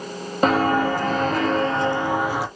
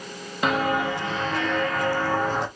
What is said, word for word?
(no speech)